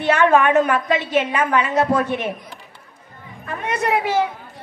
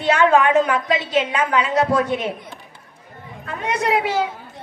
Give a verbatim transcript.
வாழும் மக்களுக்கு எல்லாம் வழங்க போகிறேன். அம்மா சுரபி